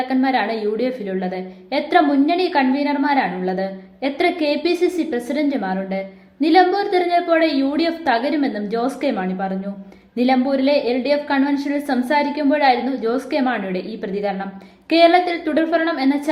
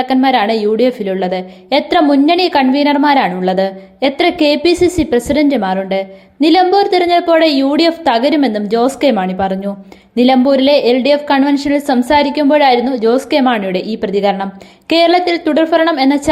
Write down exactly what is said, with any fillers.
നേതാക്കന്മാരാണ് U D എഫിലുള്ളത്? എത്ര മുന്നണി കൺവീനർമാരാണുള്ളത്? എത്ര K P C C പ്രസിഡന്റുമാരുണ്ട്? Nilambur തിരഞ്ഞെടുപ്പോടെ U D F തകരുമെന്നും Jose K Mani പറഞ്ഞു. നിലമ്പൂരിലെ എൽ ഡി എഫ് കൺവെൻഷനിൽ സംസാരിക്കുമ്പോഴായിരുന്നു ജോസ് കെ മാണിയുടെ ഈ പ്രതികരണം. കേരളത്തിൽ തുടർഭരണം എന്ന